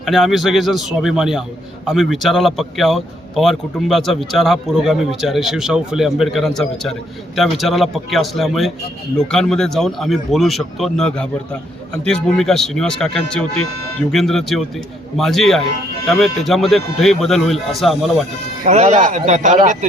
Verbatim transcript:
आणि आम्ही सगळेजण स्वाभिमानी आहोत, आम्ही विचाराला पक्के आहोत। पवार कुटुंबाचा विचार हा पुरोगामी विचार आहे, शिवशाहू फुले आंबेडकरांचा विचार आहे, त्या विचाराला पक्के असल्यामुळे लोकांमध्ये जाऊन आम्ही बोलू शकतो न घाबरता। आणि तीच भूमिका श्रीनिवास काकांची होती, युगेंद्रची होती, माझी आहे, त्यामुळे त्याच्यामध्ये कुठेही बदल होईल असं आम्हाला वाटत नाही।